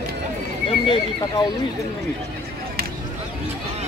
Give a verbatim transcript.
Îmi dipacau lui din nimic.